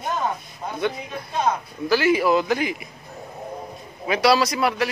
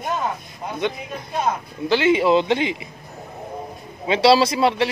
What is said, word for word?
Yeah, para sumigat ka. Dali, oh, dali. Kwentuhan mo si Mar, dali.